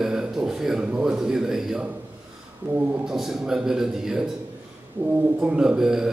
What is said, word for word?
توفير المواد الغذائية والتنسيق مع البلديات، وقمنا ب